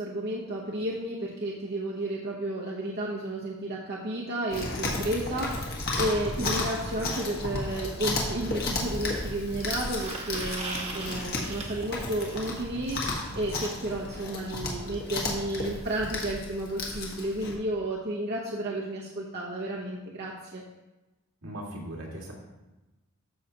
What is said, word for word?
argomento aprirmi perché ti devo dire proprio la verità, mi sono sentita capita e compresa e ti ringrazio anche per i consigli e i suggerimenti che mi hai dato perché eh, sono stati molto utili e cercherò insomma di metterli in pratica il prima possibile, quindi io ti ringrazio per avermi ascoltata, veramente, grazie. Ma figurati, è stato